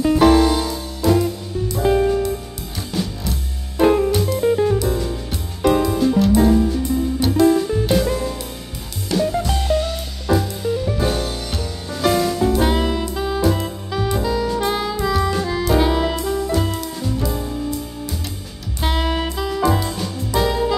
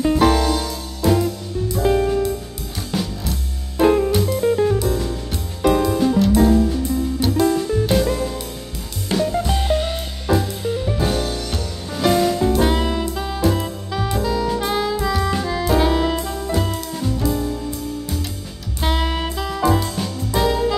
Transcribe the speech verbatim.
(no speech)